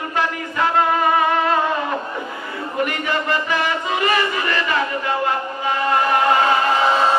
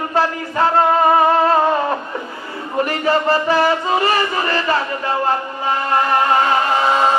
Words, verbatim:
পানি ছাড়ো কলিজা পাতা জোরে জোরে ডাক দাও আল্লাহ।